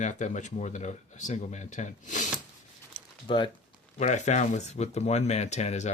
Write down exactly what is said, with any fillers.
not that much more than a, a single man tent. But what I found with, with the one man tent is I